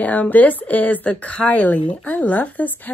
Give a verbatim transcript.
Um, this is the Kylie. I love this package.